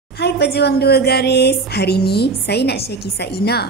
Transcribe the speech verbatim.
Hai pejuang dua garis, hari ni saya nak share kisah Ina.